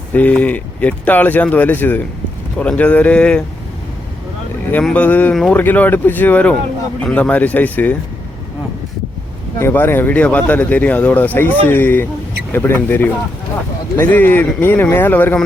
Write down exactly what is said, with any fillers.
ഈ എട്ടാൾ ചേർന്ന് വലിച്ചത് കുറഞ്ഞത് ഒരു எண்பது நூறு கிலோ அடுப்பிச்சு வரும் அந்த மாதிரி சைஸு. நீங்கள் பாருங்கள், வீடியோ பார்த்தாலே தெரியும் அதோட சைஸு எப்படின்னு தெரியும். இது மீன் மேலே வரைக்கும்